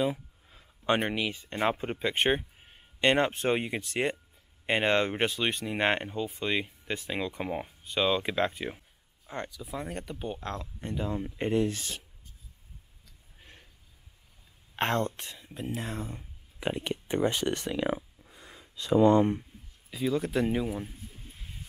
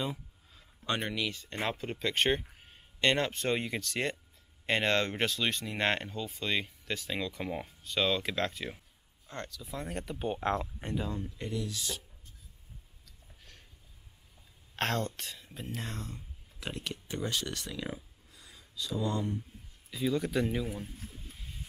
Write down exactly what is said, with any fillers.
underneath, and I'll put a picture in up so you can see it. And uh, we're just loosening that, and hopefully this thing will come off. So I'll get back to you. Alright, so finally got the bolt out, and um, it is out, but now gotta get the rest of this thing out. So um, if you look at the new one,